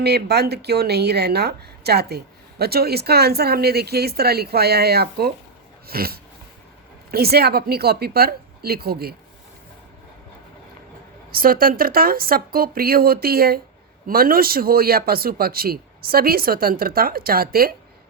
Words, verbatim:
में बंद क्यों नहीं रहना चाहते? बच्चों इसका आंसर हमने देखिए इस तरह लिखवाया है आपको, इसे आप अपनी कॉपी पर लिखोगे। स्वतंत्रता सबको प्रिय होती है, मनुष्य हो या पशु पक्षी, सभी स्वतंत्रता चाहते